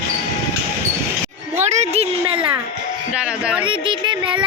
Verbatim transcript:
বড়দিন মেলা, বড়দিনে মেলা।